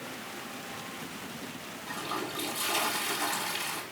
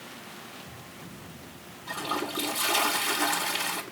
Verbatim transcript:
(no speech)